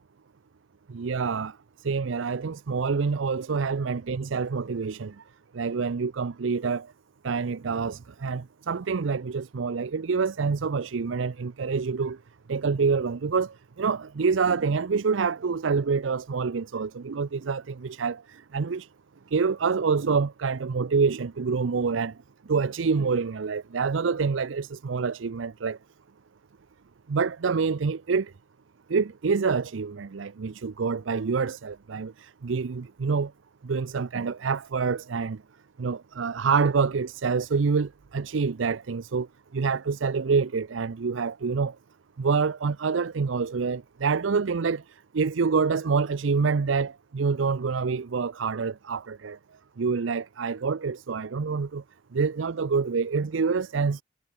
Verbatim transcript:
Yeah, same here. I think small win also help maintain self motivation. Like when you complete a tiny task and something like which is small, like it gives a sense of achievement and encourage you to take a bigger one. Because you know these are the thing, and we should have to celebrate our small wins also because these are things which help and which give us also a kind of motivation to grow more and to achieve more in your life. There's another thing like it's a small achievement like, but the main thing it it is an achievement like which you got by yourself by gi- you know doing some kind of efforts and you know uh, hard work itself, so you will achieve that thing, so you have to celebrate it and you have to you know work on other thing also. And that's not the thing like if you got a small achievement that you don't gonna be work harder after that, you will like I got it so I don't want to. This is not the good way. It gives a sense